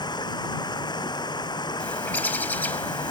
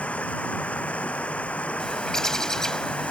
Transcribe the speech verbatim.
(no speech)